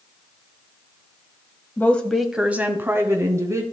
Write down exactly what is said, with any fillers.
Both bakers and private individuals